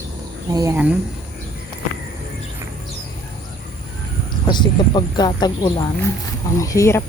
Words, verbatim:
Ayan. Kasi kapag tag-ulan, ang hirap